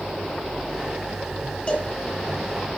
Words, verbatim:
(no speech)